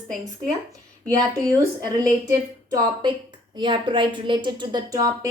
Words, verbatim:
things. Clear? You have to use a relative topic. You have to write related to the topic.